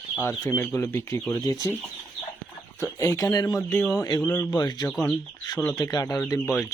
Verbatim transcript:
আর ফিমেলগুলো বিক্রি করে দিয়েছি। তো এইখানের মধ্যেও এগুলোর বয়স যখন ষোলো থেকে আঠারো দিন বয়স